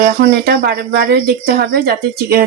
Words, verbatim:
এখন এটা বারে বারে দেখতে হবে যাতে চিকেন